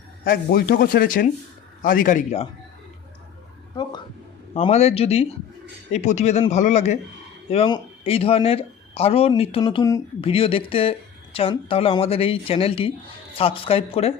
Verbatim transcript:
এক বৈঠকও সেরেছেন আধিকারিকরা। আমাদের যদি এই প্রতিবেদন ভালো লাগে এবং এই ধরনের আরও নিত্য নতুন ভিডিও দেখতে চান তাহলে আমাদের এই চ্যানেলটি সাবস্ক্রাইব করে